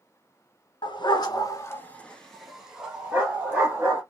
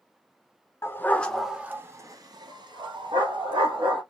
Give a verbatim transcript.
(no speech)